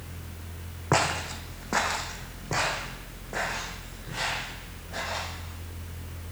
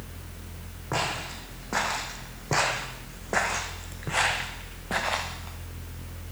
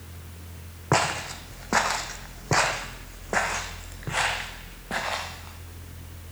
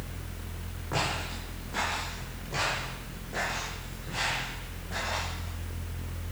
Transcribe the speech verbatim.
(no speech)